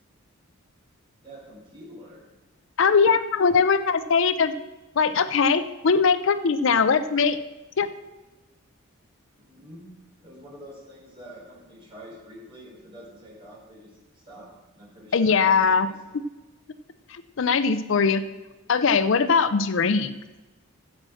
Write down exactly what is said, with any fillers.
Oh yeah, when they were in that stage of like, okay, we make cookies now. Let's make. Yeah. Yeah, the nineties for you. Okay, what about drinks?